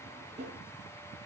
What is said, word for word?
(no speech)